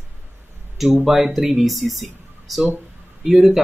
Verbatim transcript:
two by three V C C. So, ഈ ഒരു